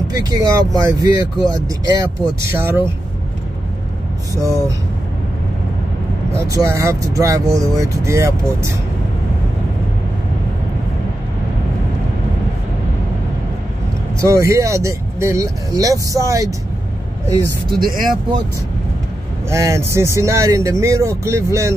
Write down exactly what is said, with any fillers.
picking up my vehicle at the airport shuttle, so that's why I have to drive all the way to the airport. So here the, the left side is to the airport, and Cincinnati in the middle, Cleveland